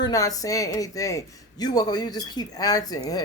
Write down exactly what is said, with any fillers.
You're not saying anything. You walk up, you just keep acting. Hey.